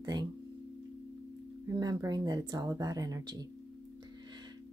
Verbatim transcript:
thing, remembering that it's all about energy.